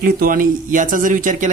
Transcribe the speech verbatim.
लिहितो आणि याचा जर विचार केला